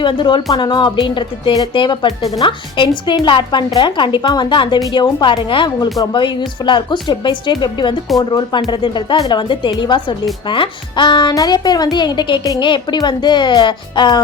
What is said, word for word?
வந்து ரோல் பண்ணணும் அப்படின்றது தே தேவைப்பட்டதுன்னா என் ஸ்க்ரீனில் ஆட் பண்ணுறேன். கண்டிப்பாக வந்து அந்த வீடியோவும் பாருங்கள், உங்களுக்கு ரொம்பவே யூஸ்ஃபுல்லாக இருக்கும். ஸ்டெப் பை ஸ்டெப் எப்படி வந்து கோன் ரோல் பண்ணுறதுன்றது அதில் வந்து தெளிவாக சொல்லியிருப்பேன். நிறைய பேர் வந்து என்கிட்ட கேட்குறீங்க எப்படி வந்து